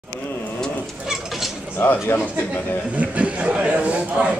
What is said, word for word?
Mm-hmm. Ah, ya no estoy